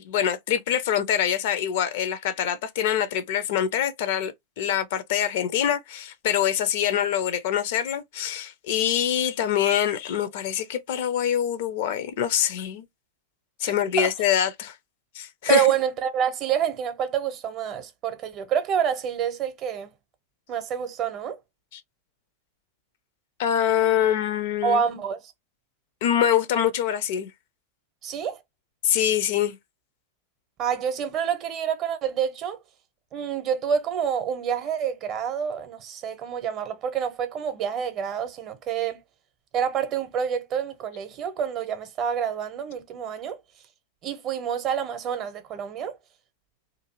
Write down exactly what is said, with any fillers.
Bueno, triple frontera, ya sabes, igual, eh, las cataratas tienen la triple frontera, estará l- la parte de Argentina, pero esa sí ya no logré conocerla. Y también me parece que Paraguay o Uruguay, no sé, se me olvida ese dato. Pero bueno, entre Brasil y Argentina, ¿cuál te gustó más? Porque yo creo que Brasil es el que más te gustó, ¿no? O Am, ambos. Me gusta mucho Brasil. ¿Sí? Sí, sí. Ay, yo siempre lo quería ir a conocer. De hecho, mm, yo tuve como un viaje de grado, no sé cómo llamarlo, porque no fue como viaje de grado, sino que era parte de un proyecto de mi colegio cuando ya me estaba graduando, mi último año, y fuimos al Amazonas de Colombia.